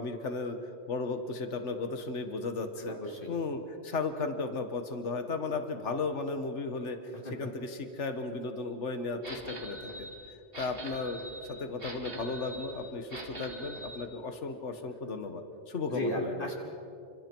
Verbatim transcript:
আমির খানের বড় ভক্ত সেটা আপনার কথা শুনেই বোঝা যাচ্ছে। অবশ্যই। এবং শাহরুখ খানকে আপনার পছন্দ হয়। তার মানে আপনি ভালো মানের মুভি হলে সেখান থেকে শিক্ষা এবং বিনোদন উভয় নেওয়ার চেষ্টা করে থাকেন। তা আপনার সাথে কথা বলে ভালো লাগলো। আপনি সুস্থ থাকবেন। আপনাকে অসংখ্য, অসংখ্য ধন্যবাদ। জি, শুভকামনা আমি রইল। আশা